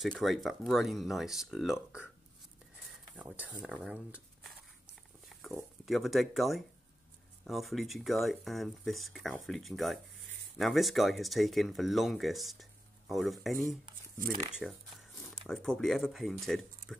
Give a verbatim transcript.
to create that really nice look. Now I turn it around. You've got the other dead guy, Alpha Legion guy, and this Alpha Legion guy. Now this guy has taken the longest out of any miniature I've probably ever painted,